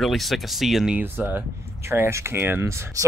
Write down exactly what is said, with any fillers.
Really sick of seeing these uh, trash cans. So